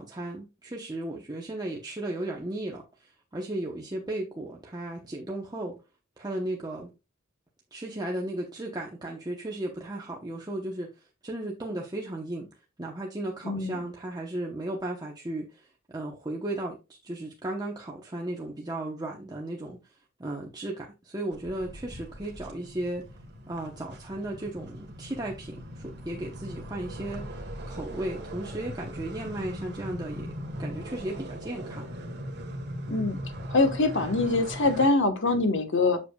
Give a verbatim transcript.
餐，确实我觉得现在也吃的有点腻了，而且有一些贝果它解冻后它的那个吃起来的那个质感感觉确实也不太好，有时候就是真的是冻得非常硬，哪怕进了烤箱、嗯、它还是没有办法去呃回归到就是刚刚烤出来那种比较软的那种呃质感，所以我觉得确实可以找一些呃早餐的这种替代品，也给自己换一些口味，同时也感觉燕麦像这样的也感觉确实也比较健康。嗯，还有可以把那些菜单啊，我不知道你每个